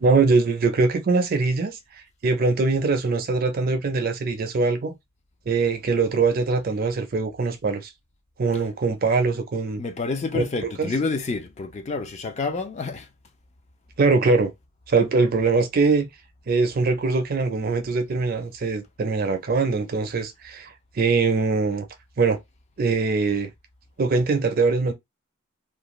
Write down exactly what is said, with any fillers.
No, yo, yo yo creo que con las cerillas y de pronto mientras uno está tratando de prender las cerillas o algo, eh, que el otro vaya tratando de hacer fuego con los palos, con, con palos o con, Me parece con perfecto, te lo iba a rocas. decir, porque claro, si se acaban, Claro, claro. O sea, el, el problema es que es un recurso que en algún momento se termina, se terminará acabando. Entonces, em, bueno, eh, toca intentar de varias maneras.